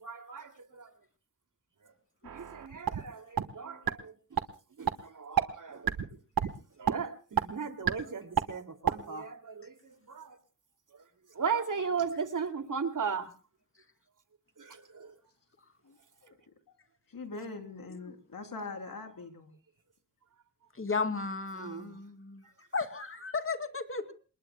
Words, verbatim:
bright lights to put up. Yeah. You shouldn't have that out there in the dark. You just come on all time. Not the way you have this guy for fun car. Yeah, but at least it's bright. Why is it you use this for fun car? She been, and that's how I be doing. Yum.